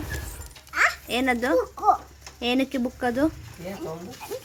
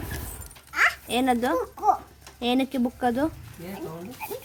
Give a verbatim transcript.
ಏನದು? ಏನಕ್ಕೆ ಬುಕ್ ಅದು?